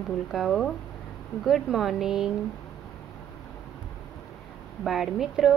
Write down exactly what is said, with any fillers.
ભૂલકાઓ, good morning. બાળમિત્રો,